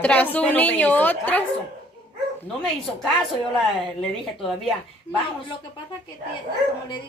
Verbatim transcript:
Tras un niño otro. No me hizo caso, yo la, le dije todavía, vamos. No, lo que pasa es que, como le digo,